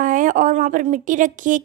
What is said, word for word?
है और वहाँ पर मिट्टी रखी है।